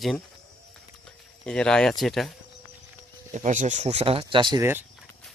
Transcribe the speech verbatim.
জিন এই যে রায় আছে, এটা এপাশে শসা চাষিদের